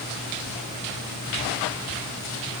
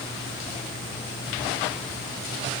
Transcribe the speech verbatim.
(no speech)